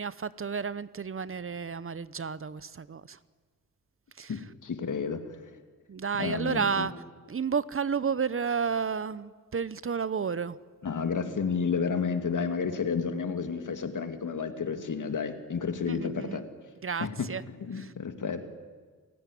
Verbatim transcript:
Mi ha fatto veramente rimanere amareggiata questa cosa. Ci credo. Dai, allora Eh, in bocca al lupo per, eh, per il tuo lavoro. no, grazie mille, veramente, dai, magari ci riaggiorniamo così mi fai sapere anche come va il tirocinio, dai, incrocio le dita per te. Grazie. Perfetto.